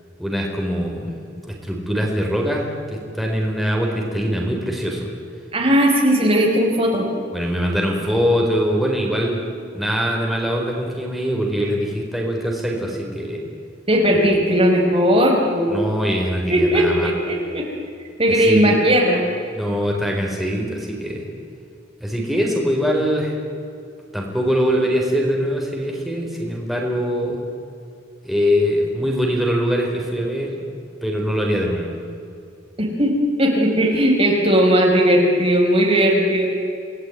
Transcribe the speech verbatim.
unas como estructuras de roca que están en una agua cristalina muy precioso. Ah, sí, sí, lo he visto en foto. Bueno, me mandaron fotos, bueno, igual nada de mala onda con que yo me iba porque yo les dije que está igual cansadito, así que Te perdiste lo mejor. no, y no quería nada más. Te quería ir más Así, tierra. no, estaba cansadito, así que, así que eso, pues igual tampoco lo volvería a hacer de nuevo ese viaje, sin embargo, eh, muy bonitos los lugares que fui a ver, pero no lo haría de nuevo. Estuvo más divertido, muy divertido.